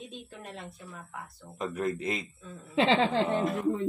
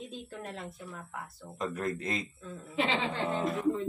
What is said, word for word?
Dito na lang siya mapasok. Pag grade eight. Mm-hmm. uh,